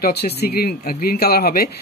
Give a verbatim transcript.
এটা হচ্ছে sea green green colour হবে।